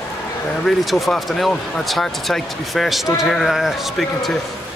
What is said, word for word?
Uh, really tough afternoon. It's hard to take, to be fair. Stood here uh, speaking to